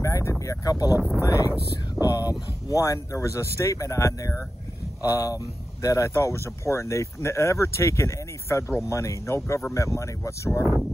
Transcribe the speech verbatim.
reminded me a couple of things. Um, one, there was a statement on there um, that I thought was important. They've never taken any federal money, no government money whatsoever.